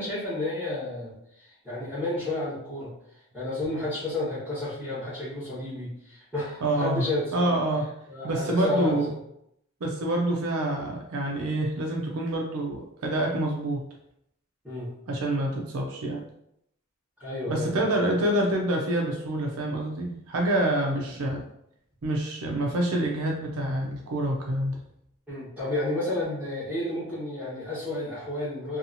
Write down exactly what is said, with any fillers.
شايفه ان هي يعني امان شويه عن الكوره، يعني اظن محدش مثلا هيتكسر فيها، محدش هيجيله صليبي محدش اه هيتصاب. اه اه بس حاسسها برضو أحسن. بس برضو فيها يعني ايه، لازم تكون برضو ادائك مظبوط امم عشان ما تتصابش يعني. ايوه بس ايوه تقدر تقدر تبدأ فيها بسهولة، فاهم قصدي؟ حاجة مش مش ما فيهاش الإجهاد بتاع الكورة والكلام ده. مم. طب يعني مثلا ايه اللي ممكن يعني اسوأ الاحوال اللي هو